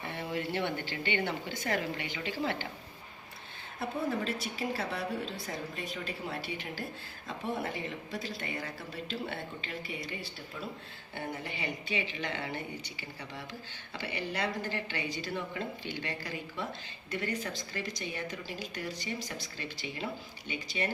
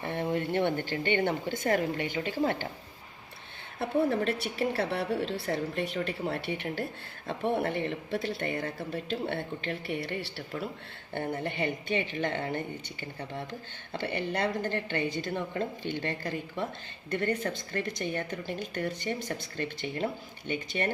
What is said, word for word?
ഒഴിഞ്ഞ് വന്നിട്ടുണ്ട്. ഇനി നമുക്കൊരു സെർവിങ് പ്ലേറ്റിലോട്ടേക്ക് മാറ്റാം. അപ്പോൾ നമ്മുടെ ചിക്കൻ കബാബ് ഒരു സെർവിങ് പ്ലേറ്റിലോട്ടേക്ക് മാറ്റിയിട്ടുണ്ട്. അപ്പോൾ നല്ല എളുപ്പത്തിൽ തയ്യാറാക്കാൻ പറ്റും, കുട്ടികൾക്ക് ഏറെ ഇഷ്ടപ്പെടും. നല്ല ഹെൽത്തി ആയിട്ടുള്ള ആണ് ഈ ചിക്കൻ കബാബ്. അപ്പോൾ എല്ലാവരും തന്നെ ട്രൈ ചെയ്ത് നോക്കണം, ഫീഡ്ബാക്ക് അറിയിക്കുക. ഇതുവരെ സബ്സ്ക്രൈബ് ചെയ്യാത്തവരുണ്ടെങ്കിൽ തീർച്ചയായും സബ്സ്ക്രൈബ് ചെയ്യണം, ലൈക്ക് ചെയ്യാൻ